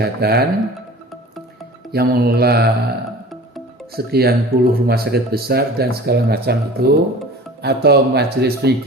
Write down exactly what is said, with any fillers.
kesehatan yang mengelola sekian puluh rumah sakit besar dan segala macam itu, atau majelis